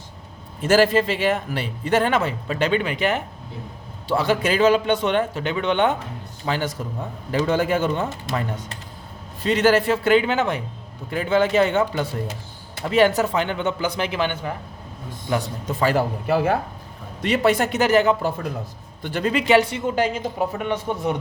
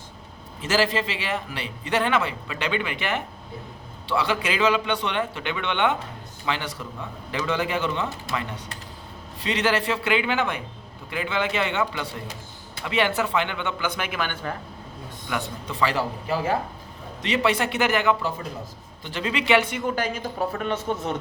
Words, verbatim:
इधर F F है क्या? नहीं, इधर है ना भाई, पर डेबिट में क्या है? तो अगर क्रेडिट वाला प्लस हो रहा है तो डेबिट वाला माइनस करूँगा, डेबिट वाला क्या करूँगा? माइनस। फिर इधर एफ एफ क्रेडिट में ना भाई, तो क्रेडिट वाला क्या होगा? प्लस होगा। अभी आंसर फाइनल बताओ, प्लस में है कि माइनस में है? प्लस में, तो फायदा हो गया। क्या हो गया? तो ये पैसा किधर जाएगा? Profit and loss. तो जब भी कैलसी को उठाएंगे तो प्रॉफिट एंड लॉस को जोर